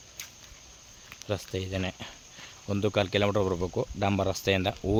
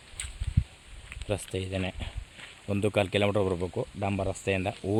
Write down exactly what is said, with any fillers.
ರಸ್ತೆ ಇದೇನೆ ಒಂದು ಕಾಲು ಕಿಲೋಮೀಟ್ರ್ ಬರಬೇಕು ಡಾಂಬರ್ ರಸ್ತೆಯಿಂದ.